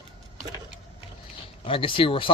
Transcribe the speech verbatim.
I can see where some